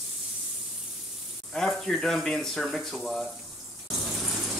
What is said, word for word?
After you're done being Sir Mix-a-Lot,